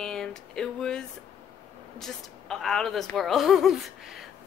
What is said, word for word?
and it was just out of this world.